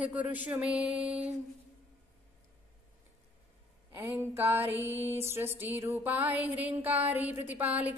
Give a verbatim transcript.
कुरुष्व मे। अहंकारी सृष्टि रूपाय ह्रींकारी प्रतिपालिका